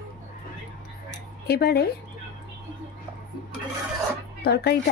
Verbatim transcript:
এবারে তরকারিটা